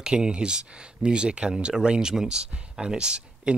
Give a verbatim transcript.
his music and arrangements, and it's in